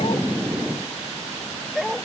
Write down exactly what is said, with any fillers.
(no speech)